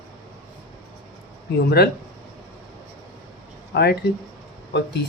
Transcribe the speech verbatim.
humoral artery और तीसरी